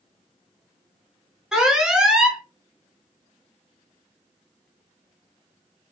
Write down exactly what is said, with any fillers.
(no speech)